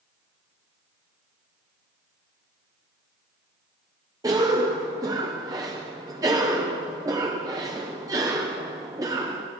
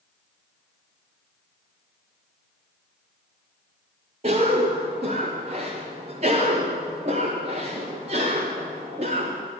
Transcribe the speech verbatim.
(no speech)